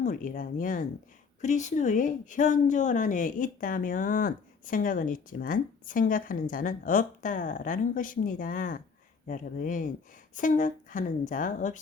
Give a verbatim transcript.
물이라면 그리스도의 현존 안에 있다면 생각은 있지만 생각하는 자는 없다라는 것입니다. 여러분, 생각하는 자 없이